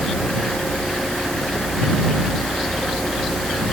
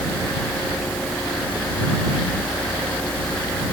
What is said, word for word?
(no speech)